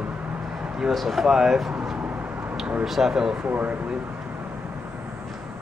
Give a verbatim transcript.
U S L five or S A F L O four, I believe.